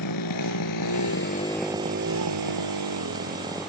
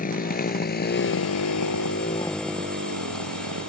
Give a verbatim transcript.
(no speech)